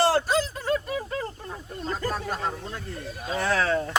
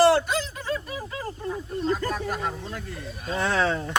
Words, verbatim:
হারবো নাকি? হ্যাঁ